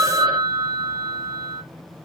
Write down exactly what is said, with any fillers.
(no speech)